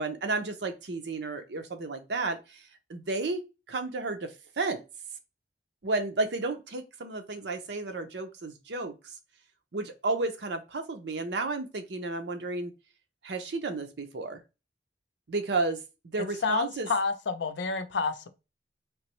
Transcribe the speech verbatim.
when and I'm just, like, teasing or or something like that, they come to her defense when like, they don't take some of the things I say that are jokes as jokes, which always kind of puzzled me, and now I'm thinking and I'm wondering, has she done this before? Because their It response sounds is possible, very possible.